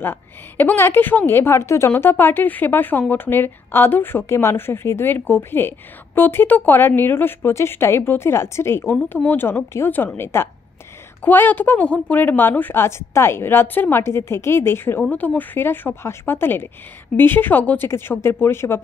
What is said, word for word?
এবং একই সঙ্গে ভারতীয় জনতা পার্টির সেবা সংগঠনের আদর্শকে মানুষের হৃদয়ের গভীরে প্রথিত করার নিরলস প্রচেষ্টায় ব্রতী রাজ্যের এই অন্যতম জনপ্রিয় জননেতা। খোয়াই অথবা মোহনপুরের মানুষ আজ তাই রাজ্যের মাটিতে থেকেই দেশের অন্যতম সেরা সব হাসপাতালের বিশেষজ্ঞ চিকিৎসকদের পরিষেবা